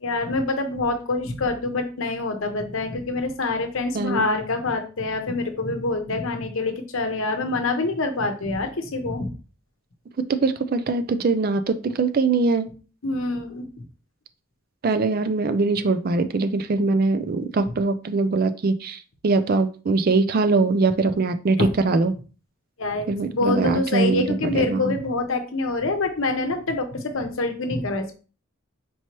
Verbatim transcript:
यार मैं पता बहुत कोशिश करती हूँ बट नहीं होता पता है, क्योंकि मेरे सारे फ्रेंड्स चल। बाहर का खाते हैं, फिर मेरे को भी बोलते हैं खाने के लिए कि चल यार, मैं मना भी नहीं कर पाती हूँ यार किसी को। वो तो मेरे को पता है, तुझे ना तो निकलता ही नहीं है। हम्म। पहले यार मैं अभी नहीं छोड़ पा रही थी, लेकिन फिर मैंने, डॉक्टर वॉक्टर ने बोला कि या तो आप यही खा लो या फिर अपने एक्ने ठीक करा लो। यार फिर मेरे को बोल लगा तो, यार तो सही है, छोड़ना तो क्योंकि मेरे पड़ेगा। को भी बहुत एक्ने हो रहे हैं, बट मैंने ना अपने डॉक्टर से कंसल्ट भी नहीं करा।